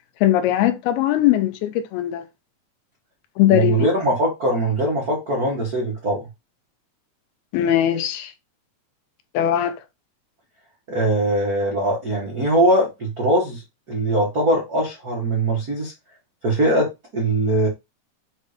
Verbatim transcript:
في المبيعات طبعًا من شركة هوندا، هوندا من غير ما ريموت. افكر من غير ما افكر هوندا سيفيك طبعا. ماشي، اللي بعده. آه الع- يعني ايه هو الطراز اللي يعتبر اشهر من مرسيدس في فئة